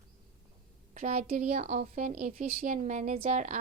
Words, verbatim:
Criteria of an efficient manager